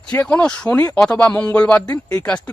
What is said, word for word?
যে কোনো শনি অথবা মঙ্গলবার দিন এই কাজটি